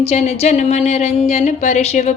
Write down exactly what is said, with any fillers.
जन जन मन रंजन पर शिव